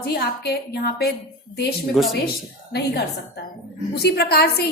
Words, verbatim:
जी आपके यहाँ पे देश में प्रवेश नहीं कर सकता है। उसी प्रकार से